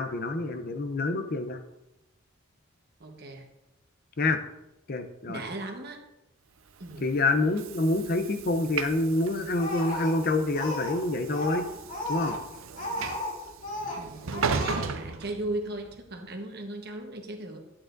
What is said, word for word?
thì nói với em để em nới bớt dây ra. Ok nha. Ok rồi, đã lắm á. Ừ. Thì giờ anh muốn anh muốn thấy trí khôn thì anh muốn ăn con ăn con trâu thì anh phải vậy thôi, đúng không? Chơi vui thôi chứ còn ăn ăn con trâu lúc này chơi được.